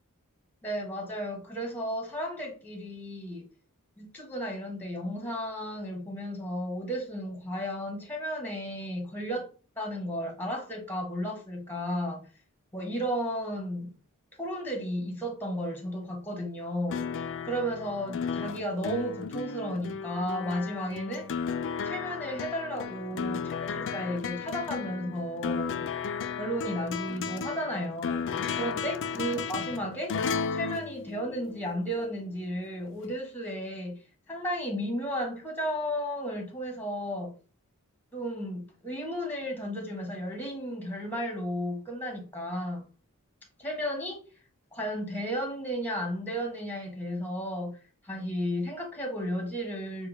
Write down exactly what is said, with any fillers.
네, 맞아요. 그래서 사람들끼리 유튜브나 이런 데 영상을 보면서 오대수는 과연 체면에 걸렸다는 걸 알았을까, 몰랐을까, 뭐 이런 토론들이 있었던 걸 저도 봤거든요. 그러면서 자기가 너무 고통스러우니까 마지막에는 체면을 해달라고 최민실사에게 찾아가면서 결론이 나기도 하잖아요. 그런데 그 마지막에 최면이 되었는지 안 되었는지를 오대수의 상당히 미묘한 표정을 통해서 좀 의문을 던져주면서 열린 결말로 끝나니까 최면이 과연 되었느냐 안 되었느냐에 대해서 다시 생각해 볼 여지를